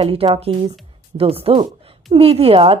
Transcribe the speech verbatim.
Talkies. दोस्तों, बीती रात